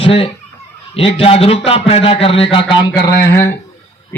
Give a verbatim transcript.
से एक जागरूकता पैदा करने का काम कर रहे हैं।